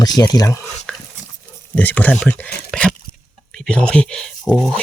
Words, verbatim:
มาเคลียร์ทีหลังเดี๋ยวสิพวกท่านเพิ่นไปครับพี่พี่น้องพี่โอ้ย